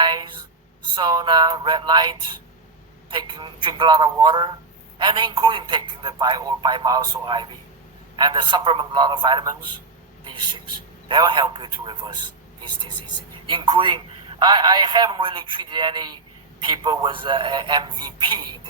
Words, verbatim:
exercise, sauna, red light, taking drink a lot of water, and including taking the bi or bi-mouse or I V, and the supplement a lot of vitamins. These things, they will help you to reverse this disease. Including, I, I haven't really treated any people with uh, M V P